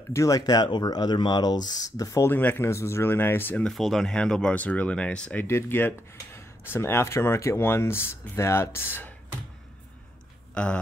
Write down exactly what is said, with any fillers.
I do like that over other models. The folding mechanism was really nice, and the fold-down handlebars are really nice. I did get some aftermarket ones that uh,